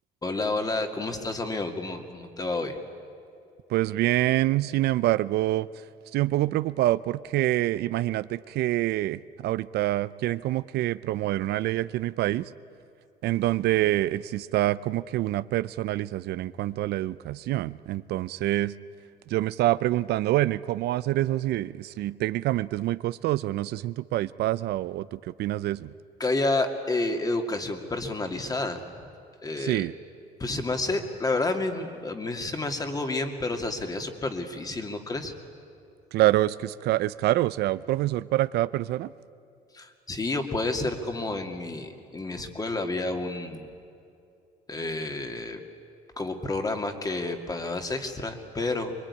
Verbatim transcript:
Hola, hola, ¿cómo estás, amigo? ¿Cómo, cómo te va hoy? Pues bien, sin embargo, estoy un poco preocupado porque imagínate que ahorita quieren como que promover una ley aquí en mi país en donde exista como que una personalización en cuanto a la educación. Entonces, yo me estaba preguntando, bueno, ¿y cómo hacer eso si, si técnicamente es muy costoso? No sé si en tu país pasa o, o tú qué opinas de eso. Que haya eh, educación personalizada. Sí, Eh, pues se me hace, la verdad, a mí, a mí se me hace algo bien, pero o sea, sería súper difícil, ¿no crees? claro, es que es, ca- es caro, o sea, un profesor para cada persona. Sí, o puede ser como en mi, en mi escuela había un eh, como programa que pagabas extra, pero